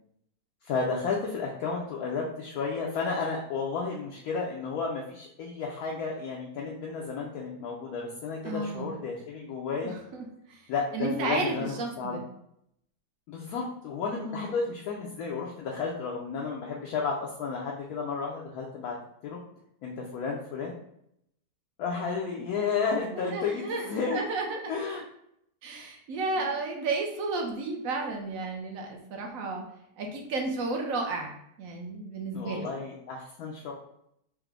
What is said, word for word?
فدخلت في الaccount وقلبت شوية، فأنا أنا والله المشكلة إن هو ما فيش أي حاجة يعني كانت بيننا زمان كانت موجودة، بس أنا كده شعور آه. داخلي جوايا لأ، إن ده أنت المراقب عارف اللي أنا كنت الشخص ده. أعرفه. بالضبط، وأنا لحد آه. دلوقتي مش فاهم إزاي، ورُحت دخلت رغم إن أنا ما باحبش أبعت أصلًا لحد كده، مرة واحدة دخلت بعتت له: "أنت فلان، فلان؟" راح قال لي: "ياه! أنت أنت جيت إزاي؟" ياه! ده إيه الصُدف دي فعلًا يعني، لأ الصراحة أكيد كان شعور رائع يعني بالنسبة لك. والله أحسن شعور.